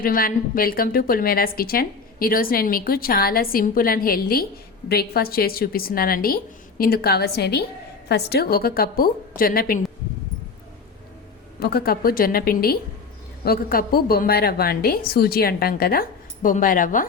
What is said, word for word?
Everyone welcome to పులిమేరాస్ kitchen. ఈరోజు నేను మీకు చాలా సింపుల్ అండ్ హెల్దీ బ్రేక్ఫాస్ట్ చేసి చూపిస్తున్నానండి। ఇందుకు కావాల్సినది ఫస్ట్ ఒక కప్పు జొన్న పిండి, ఒక కప్పు జొన్న పిండి, ఒక కప్పు బొంబాయి రవ్వ అండి, సూజీ అంటాం కదా బొంబాయి రవ్వ,